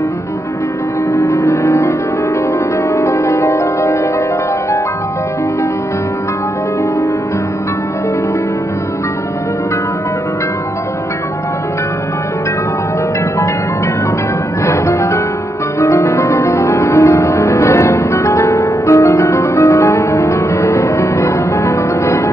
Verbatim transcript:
(no speech)